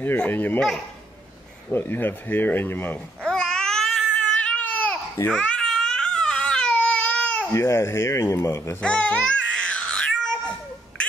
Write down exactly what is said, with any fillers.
Hair in your mouth. Look, you have hair in your mouth. Yeah. You had hair in your mouth. That's what I'm saying.